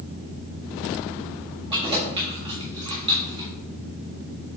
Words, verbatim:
(no speech)